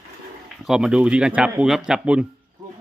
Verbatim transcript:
ก็มาดูวิธีการจับปูครับจับปู